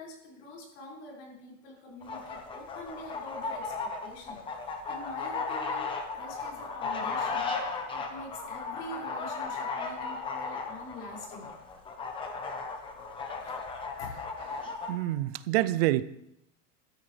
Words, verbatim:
Trust grows stronger when people communicate openly about their expectation. In my opinion, trust is the foundation that makes every relationship meaningful and lasting. Hmm, that is very